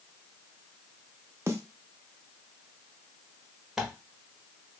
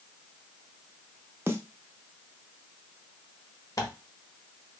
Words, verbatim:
(no speech)